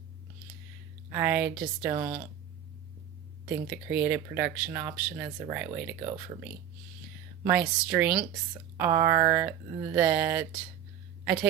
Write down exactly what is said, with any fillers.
I just don't think the creative production option is the right way to go for me. My strengths are that I take